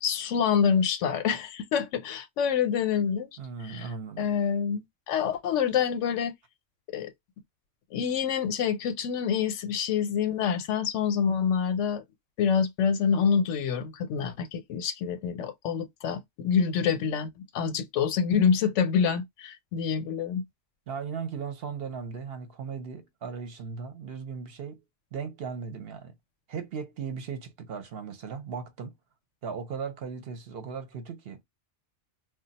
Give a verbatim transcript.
sulandırmışlar. Öyle denebilir. Hmm, anladım. Ee, e, olur da hani böyle e, iyinin şey kötünün iyisi bir şey izleyeyim dersen son zamanlarda biraz biraz hani onu duyuyorum kadın erkek ilişkileriyle olup da güldürebilen azıcık da olsa gülümsetebilen diyebilirim. Ya inan ki ben son dönemde hani komedi arayışında düzgün bir şey denk gelmedim yani. Hep Yek diye bir şey çıktı karşıma mesela. Baktım. Ya o kadar kalitesiz, o kadar kötü ki.